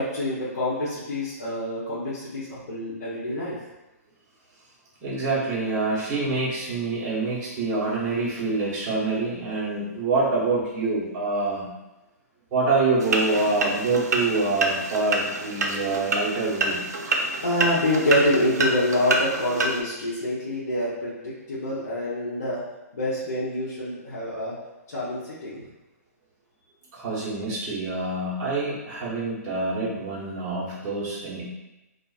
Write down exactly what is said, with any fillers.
capturing the complexities uh, complexities of everyday life. Exactly. Uh, she makes me uh, makes the ordinary feel extraordinary. And what about you? Uh, what are you go uh, go to uh, for the uh, lighter read? I've been getting into a lot of cozy mysteries lately. They are predictable and uh, best when you should have a charming setting. Causing mystery. Uh, I haven't uh, read one of those in